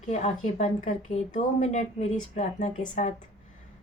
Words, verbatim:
कि आंखें बंद करके दो मिनट मेरी इस प्रार्थना के साथ